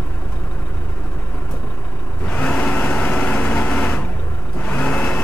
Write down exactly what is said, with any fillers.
(no speech)